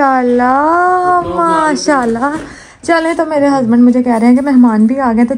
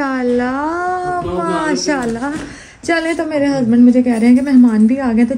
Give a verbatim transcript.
माशाल्लाह माशाल्लाह। चले तो मेरे हस्बैंड मुझे कह रहे हैं कि मेहमान भी आ गए तो